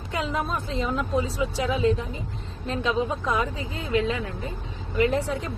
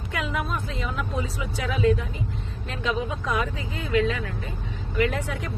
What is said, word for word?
వెళ్దాము, అసలు ఏమన్నా పోలీసులు వచ్చారా లేదా అని నేను గబగబా కారు దిగి వెళ్ళానండి. వెళ్ళేసరికి